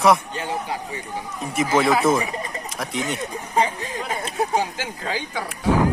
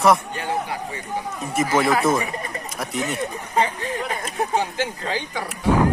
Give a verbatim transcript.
Ha, hindi bolo to. At ini. Content creator.